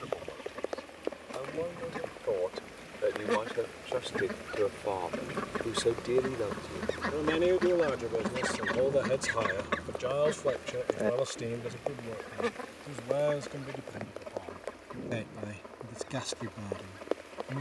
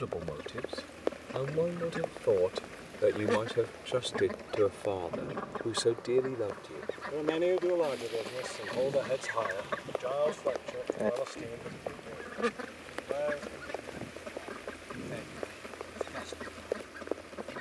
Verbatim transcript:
motives. And one would have thought that you might have trusted to a father who so dearly loved you. There are many who go out of business and hold their heads higher, but Giles Fletcher is well esteemed as a good workman. His wares can be depended upon. Hey, it's ghastly.